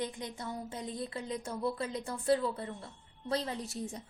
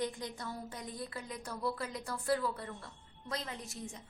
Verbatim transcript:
देख लेता हूँ, पहले ये कर लेता हूँ, वो कर लेता हूँ, फिर वो करूँगा, वही वाली चीज़ है।